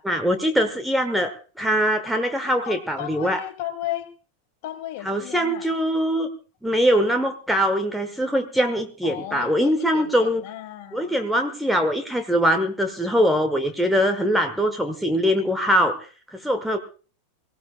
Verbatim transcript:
啊，我记得是一样的，他他那个号可以保留啊，段位段位也好像就没有那么高，应该是会降一点吧。我印象中，我有点忘记啊。我一开始玩的时候哦，我也觉得很懒惰，重新练过号。可是我朋友